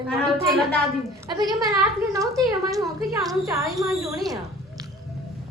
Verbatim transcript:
Kalau dah di. Tapi kan mana ni nanti, mana mungkin jangan cari mana jodoh ya.